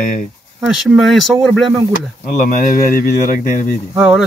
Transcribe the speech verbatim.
اش ما يصور بلا ما نقول له والله ما على بالي بلي راك داير فيديو. اه